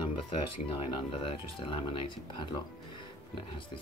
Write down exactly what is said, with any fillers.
number thirty-nine under there, just a laminated padlock. And it has this